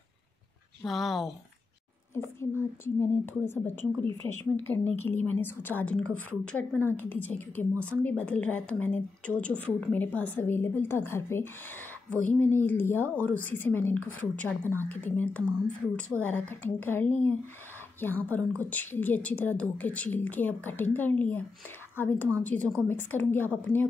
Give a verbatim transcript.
Wow. इसके बाद जी मैंने थोड़ा सा बच्चों को रिफ़्रेशमेंट करने के लिए मैंने सोचा आज उनको फ्रूट चाट बना के दी जाए, क्योंकि मौसम भी बदल रहा है। तो मैंने जो जो फ्रूट मेरे पास अवेलेबल था घर पे वही मैंने लिया और उसी से मैंने इनको फ्रूट चाट बना के दी। मैंने तमाम फ्रूट्स वगैरह कटिंग कर ली हैं। यहाँ पर उनको छील के अच्छी तरह धो के छील के अब कटिंग कर ली है। अब इन तमाम चीज़ों को मिक्स करूँगी। आप अपने